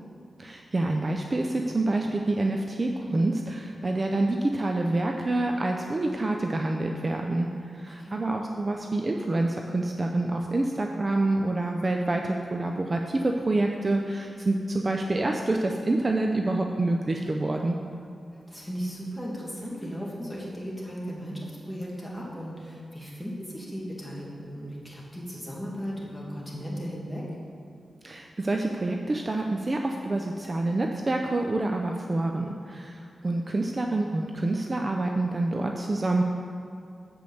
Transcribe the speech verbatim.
Ja, ein Beispiel ist jetzt zum Beispiel die N F T-Kunst, bei der dann digitale Werke als Unikate gehandelt werden. Aber auch sowas wie Influencer-Künstlerinnen auf Instagram oder weltweite kollaborative Projekte sind zum Beispiel erst durch das Internet überhaupt möglich geworden. Das finde ich super interessant. Wie laufen solche digitalen Gemeinschaftsprojekte ab und wie finden sich die Beteiligten? Wie klappt die Zusammenarbeit über Kontinente hinweg? Solche Projekte starten sehr oft über soziale Netzwerke oder aber Foren. Und Künstlerinnen und Künstler arbeiten dann dort zusammen.